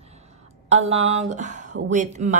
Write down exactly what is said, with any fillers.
along with my